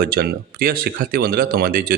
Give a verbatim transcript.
জন্য। প্রিয় শিক্ষার্থী বন্ধুরা, তোমাদের